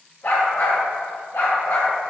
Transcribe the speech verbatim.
(no speech)